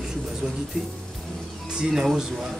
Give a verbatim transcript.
Je suis bazouagité. Si na ozwa